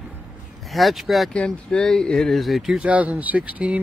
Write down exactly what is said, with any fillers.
hatchback in today. It is a two thousand sixteen